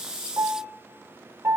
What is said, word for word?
(no speech)